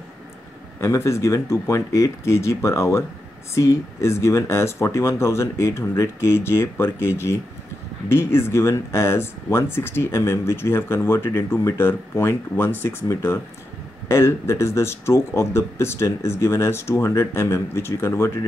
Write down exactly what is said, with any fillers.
M F is given two point eight kilograms per hour. C is given as forty-one thousand eight hundred kilojoules per kg. D is given as one hundred sixty millimeters, which we have converted into meter, zero point one six meter. L, that is the stroke of the piston, is given as two hundred millimeters, which we converted